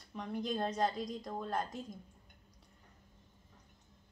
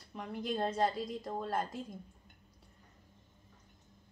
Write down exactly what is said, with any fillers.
Mummy के घर जाती थी तो वो लाती थी।